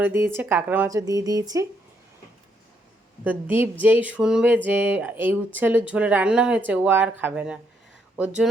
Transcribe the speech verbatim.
করে দিয়েছে, কাঁকড়া মাছও দিয়ে দিয়েছি। তো দীপ যেই শুনবে যে এই উচ্ছেলের ঝোলে রান্না হয়েছে ও আর খাবে না, ওর জন্য